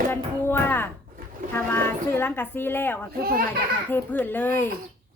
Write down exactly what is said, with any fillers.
เรือนครัวถ้าว่าซื้อหลังกะซีแล้วก็คือเพิ่นว่าอยากให้เทพื้นเลย